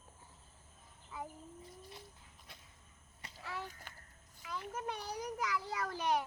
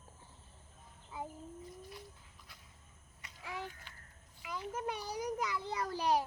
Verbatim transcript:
അതിന്റെ മേലും ചളിയാവൂലേ?